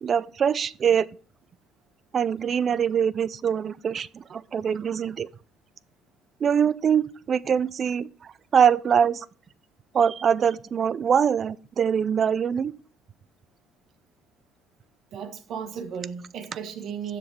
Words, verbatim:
The fresh air and greenery will be so refreshing after a busy day. Do you think we can see fireflies or other small wildlife there in the evening? That's possible, especially in